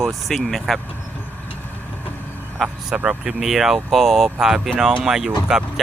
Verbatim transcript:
ซิ่งนะครับอ่ะสำหรับคลิปนี้เราก็พาพี่น้องมาอยู่กับ